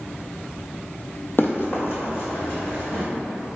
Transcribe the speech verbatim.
(no speech)